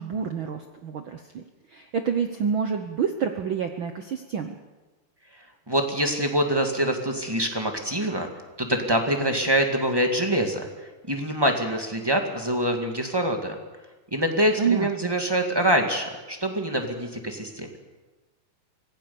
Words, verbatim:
бурный рост водорослей. Это ведь может быстро повлиять на экосистему. Вот если водоросли растут слишком активно, то тогда прекращают добавлять железо и внимательно следят за уровнем кислорода. Иногда эксперимент Понятно. завершают раньше, чтобы не навредить экосистеме.